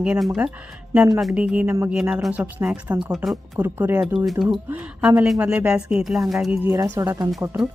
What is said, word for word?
ಹಂಗೆ ನಮಗೆ ನನ್ನ ಮಗನಿಗೆ ನಮಗೆ ಏನಾದರೂ ಒಂದು ಸ್ವಲ್ಪ ಸ್ನ್ಯಾಕ್ಸ್ ತಂದು ಕೊಟ್ಟರು, ಕುರ್ಕುರೆ ಅದು ಇದು. ಆಮೇಲೆ ಈಗ ಮೊದಲೇ ಬೇಸಿಗೆ ಇತ್ತಲ್ಲ, ಹಾಗಾಗಿ ಜೀರಾ ಸೋಡಾ ತಂದು ಕೊಟ್ಟರು.